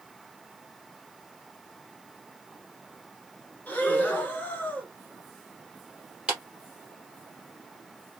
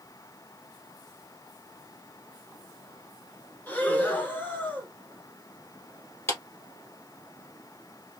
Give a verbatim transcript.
(no speech)